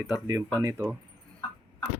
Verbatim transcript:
Tatlo yung pan nito.